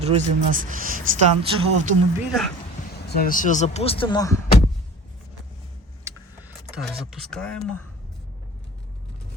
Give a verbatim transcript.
Друзі, у нас стан цього автомобіля. Зараз все запустимо. Так, запускаємо.